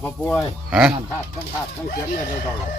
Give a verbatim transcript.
บ่ป่วยนั่นขาดทั้งขาดทั้งเขียนเลยเรา